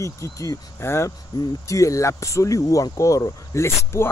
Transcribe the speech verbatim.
tu, tu, tu, hein, tu es l'absolu ou encore l'espoir.